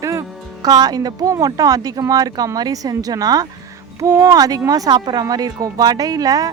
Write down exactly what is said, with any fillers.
கா இந்த பூ மட்டும் அதிகமாக இருக்க மாதிரி செஞ்சோன்னா பூவும் அதிகமாக சாப்பிட்ற மாதிரி இருக்கும். வடையில்